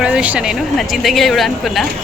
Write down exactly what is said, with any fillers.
చూసిన నేను నా జిందగీలో కూడా అనుకున్నా